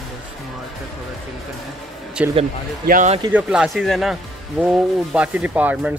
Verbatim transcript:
थोड़ा चिल करना है चिल करना यहाँ की जो क्लासेस है ना वो बाकी डिपार्टमेंट